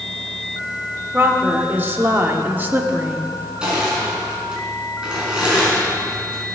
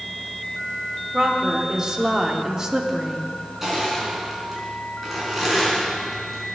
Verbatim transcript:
Rocker is sly and slippery.